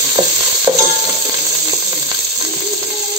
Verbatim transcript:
(no speech)